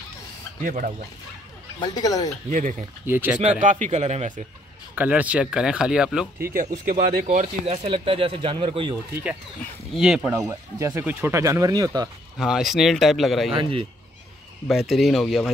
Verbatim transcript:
ये पड़ा हुआ है, मल्टी कलर है। ये देखें, ये चेक इसमें काफ़ी कलर हैं, वैसे कलर चेक करें खाली आप लोग, ठीक है। उसके बाद एक और चीज़, ऐसे लगता है जैसे जानवर कोई हो, ठीक है। ये पड़ा हुआ है जैसे कोई छोटा जानवर नहीं होता, हाँ स्नेल टाइप लग रहा है। हाँ जी, बेहतरीन हो गया भाई।